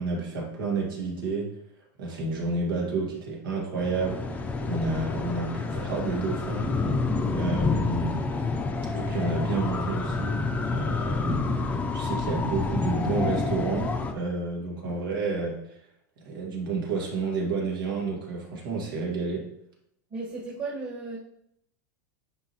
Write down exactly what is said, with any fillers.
On a pu faire plein d'activités. On a fait une journée bateau qui était incroyable. On a, on a pu voir des dauphins. Euh, et puis on a bien mangé aussi. Euh, je sais qu'il y a beaucoup de bons restaurants. Euh, donc en vrai, euh, il y a du bon poisson, des bonnes viandes. Donc euh, franchement, on s'est régalé. Mais c'était quoi le,